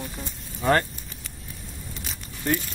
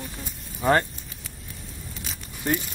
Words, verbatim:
All right. See?